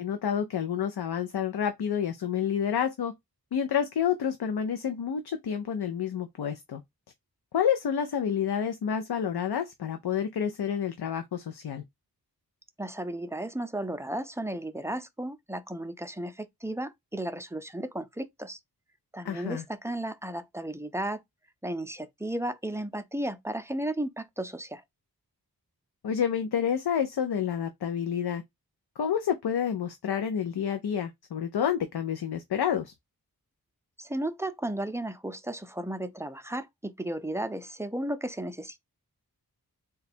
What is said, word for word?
He notado que algunos avanzan rápido y asumen liderazgo, mientras que otros permanecen mucho tiempo en el mismo puesto. ¿Cuáles son las habilidades más valoradas para poder crecer en el trabajo social? Las habilidades más valoradas son el liderazgo, la comunicación efectiva y la resolución de conflictos. También Ajá. destacan la adaptabilidad, la iniciativa y la empatía para generar impacto social. Oye, me interesa eso de la adaptabilidad. ¿Cómo se puede demostrar en el día a día, sobre todo ante cambios inesperados? Se nota cuando alguien ajusta su forma de trabajar y prioridades según lo que se necesita.